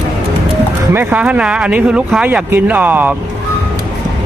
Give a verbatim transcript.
แม่ค้าฮานาอันนี้คือลูกค้าอยากกินออก